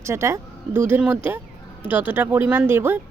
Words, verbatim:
সেটা দুধের মধ্যে যতটা পরিমাণ দেব